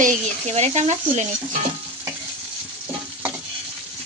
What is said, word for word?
হয়ে গিয়েছে, এবার এটা আমরা তুলে নিচ্ছি।